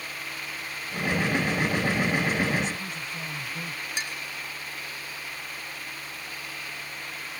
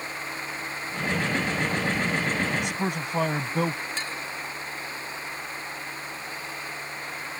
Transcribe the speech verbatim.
Suppression fire built.